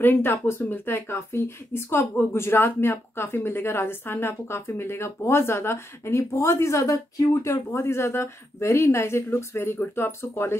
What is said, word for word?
Print आपको उसमें मिलता है काफ़ी। इसको आप गुजरात में आपको काफ़ी मिलेगा, राजस्थान में आपको काफ़ी मिलेगा, बहुत ज़्यादा, यानी बहुत ही ज़्यादा क्यूट है और बहुत ही ज़्यादा very nice, it looks very good. तो आप इसको कॉलेज